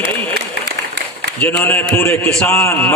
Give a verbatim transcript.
जिन्होंने पूरे किसान